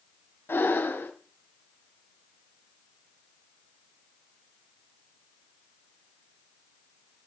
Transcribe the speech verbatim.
(no speech)